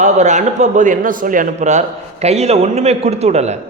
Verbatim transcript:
அவர் அனுப்பும்போது என்ன சொல்லி அனுப்புகிறார்? கையில் ஒன்றுமே கொடுத்து விடலை.